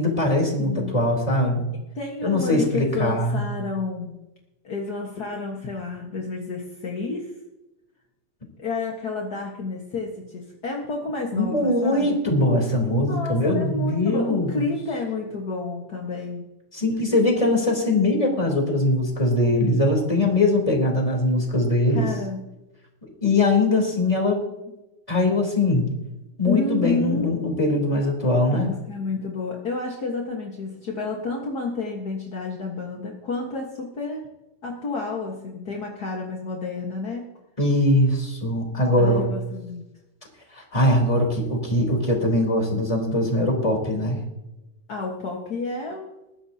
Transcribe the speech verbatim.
Parece muito atual, sabe? Tem Eu não sei uma que eles explicar. lançaram, eles lançaram, sei lá, dois mil e dezesseis. É aquela Dark Necessities. É um pouco mais nova, sabe? Muito boa essa música, Nossa, meu ela é muito boa. O clipe é Deus. muito bom também. Sim, e você vê que ela se assemelha com as outras músicas deles, elas têm a mesma pegada nas músicas deles, Cara, e ainda assim ela caiu assim, muito bem no, uhum. no- no período mais atual, A né? música é muito boa. Eu acho que é exatamente isso. Tipo, ela tanto mantém a identidade da banda, quanto é super atual, assim. Tem uma cara mais moderna, né? Isso. Agora, Ah, eu gosto muito. ai, agora o que, o que, o que eu também gosto dos anos dois mil era o pop, né? Ah, o pop é.